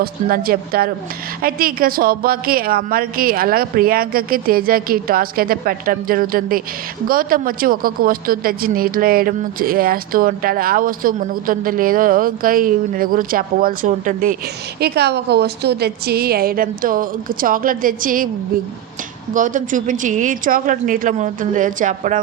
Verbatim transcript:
వస్తుందని చెప్తారు. అయితే ఇక శోభకి, అమర్కి, అలాగే ప్రియాంకకి, తేజకి టాస్క్ అయితే పెట్టడం జరుగుతుంది. గౌతమ్ వచ్చి ఒక్కొక్క వస్తువు తెచ్చి నీటిలో వేయడం వేస్తూ ఉంటాడు. ఆ వస్తువు మునుగుతుందో లేదో ఇంకా ఈ నలుగురు చెప్పవలసి ఉంటుంది. ఇక ఒక వస్తువు తెచ్చి వేయడంతో చాక్లెట్ తెచ్చి గౌతమ్ చూపించి ఈ చాక్లెట్ నీటిలో మునుగుతుంది చెప్పడం